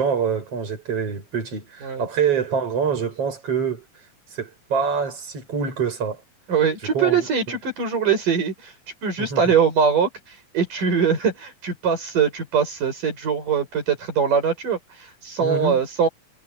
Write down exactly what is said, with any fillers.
genre euh, quand j'étais petit. Ouais. Après, étant grand, je pense que c'est pas si cool que ça. Ouais, Du tu coup, peux on- l'essayer, tu peux toujours l'essayer. Tu peux juste aller au Maroc et tu, tu passes, tu passes sept jours euh, peut-être dans la nature, sans, Mhm. euh, sans